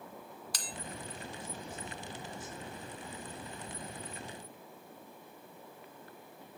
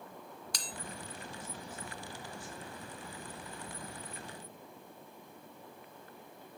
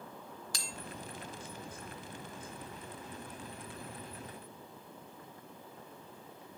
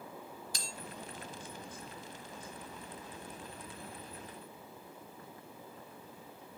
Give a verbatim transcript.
(no speech)